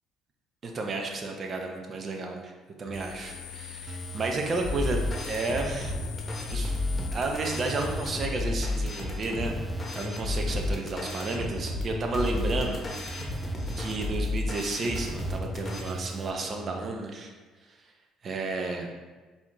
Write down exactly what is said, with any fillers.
Eu também acho que isso é uma pegada muito mais legal. Eu também acho. Mas aquela coisa, é. A universidade ela não consegue às vezes se desenvolver, né? Ela não consegue se atualizar os parâmetros. E eu tava lembrando que em dois mil e dezesseis, quando tava tendo uma simulação da ONU, é,